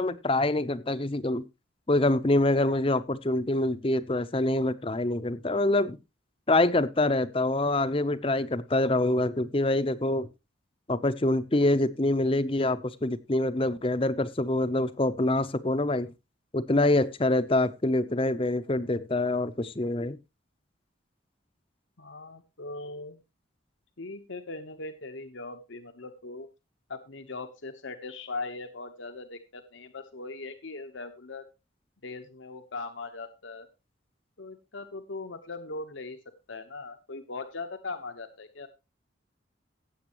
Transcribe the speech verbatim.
मैं ट्राई नहीं करता किसी कम, कोई कंपनी में अगर मुझे अपॉर्चुनिटी मिलती है तो ऐसा नहीं मैं ट्राई नहीं करता, मतलब ट्राई करता रहता हूँ, आगे भी ट्राई करता रहूँगा। क्योंकि भाई देखो अपॉर्चुनिटी है, जितनी मिलेगी आप उसको जितनी मतलब गैदर कर सको, मतलब उसको अपना सको ना भाई, उतना ही अच्छा रहता है आपके लिए, उतना ही बेनिफिट देता है, और कुछ नहीं भाई। हाँ तो ठीक है, कहीं ना कहीं तेरी जॉब भी मतलब तू अपनी जॉब से सेटिस्फाई है, बहुत ज़्यादा दिक्कत नहीं है, बस वही है कि रेगुलर डेज में वो काम आ जाता है। तो इतना तो तू मतलब लोड ले ही सकता है ना, कोई बहुत ज़्यादा काम आ जाता है क्या?